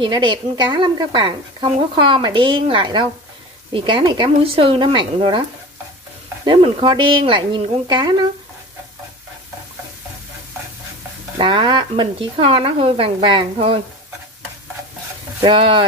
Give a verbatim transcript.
Thì nó đẹp con cá lắm các bạn, không có kho mà đen lại đâu. Vì cá này cá muối sư nó mặn rồi đó. Nếu mình kho đen lại nhìn con cá nó đó, mình chỉ kho nó hơi vàng vàng thôi. Rồi